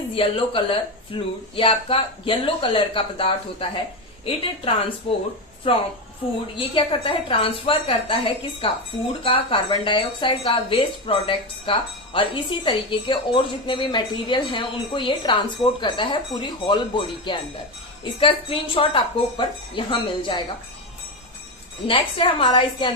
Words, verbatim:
Yellow colour fluid, ये आपका yellow colour का पदार्थ होता है। इट ट्रांसपोर्ट फ्रॉम फूड, ये क्या करता है, ट्रांसफर करता है किसका, फूड का, कार्बन डाइऑक्साइड का, वेस्ट प्रोडक्ट्स का, और इसी तरीके के और जितने भी मटेरियल हैं उनको ये ट्रांसपोर्ट करता है पूरी होल बॉडी के अंदर। इसका स्क्रीनशॉट आपको ऊपर यहाँ मिल जाएगा। नेक्स्ट है हमारा इसके अंदर